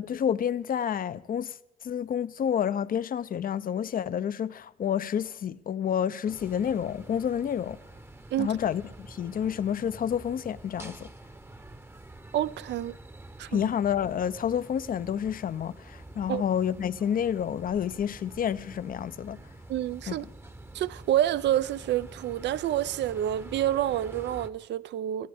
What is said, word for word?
就是我边在公司工作，然后边上学这样子。我写的就是我实习我实习的内容，工作的内容，然后找一个主题，就是什么是操作风险这样子。，OK，银行的呃操作风险都是什么，然嗯后有哪些内容，然后有一些实践是什么样子的。嗯，是的，就我也做的是学徒，但是我写的毕业论文就跟我的学徒